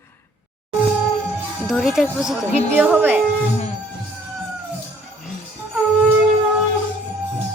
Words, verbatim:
ধরি থাকবো তো ভিডিও হবে।